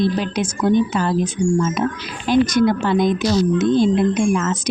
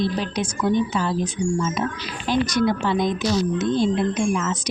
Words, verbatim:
పెట్టేసుకొని తాగేసి అనమాట. అండ్ చిన్న పని అయితే ఉంది ఏంటంటే లాస్ట్